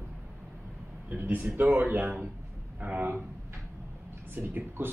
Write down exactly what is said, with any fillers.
Jadi di situ yang uh, sedikit kus